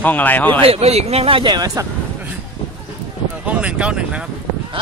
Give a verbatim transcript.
ห้องอะไรห้องอะไรไปอีกแม่งหน้าใหญ่ไหมสัตว์ห้องหนึ่งเก้าหนึ่งนะครับ